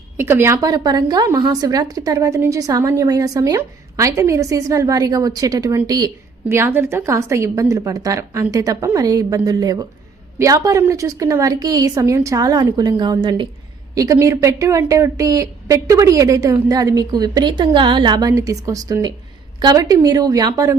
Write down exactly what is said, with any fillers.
ఇక వ్యాపార పరంగా మహాశివరాత్రి తర్వాత నుంచి సామాన్యమైన సమయం, అయితే మీరు సీజనల్ వారీగా వచ్చేటటువంటి వ్యాధులతో కాస్త ఇబ్బందులు పడతారు, అంతే తప్ప మరే ఇబ్బందులు లేవు. వ్యాపారంలో చూసుకున్న వారికి ఈ సమయం చాలా అనుకూలంగా ఉందండి. ఇక మీరు పెట్టుబడి పెట్టుబడి ఏదైతే ఉందో అది మీకు విపరీతంగా లాభాన్ని తీసుకొస్తుంది. కాబట్టి మీరు వ్యాపారం